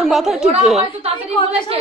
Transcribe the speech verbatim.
মাথা ঠিক